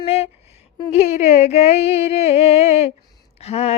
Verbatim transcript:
में गिर गई रे। हाय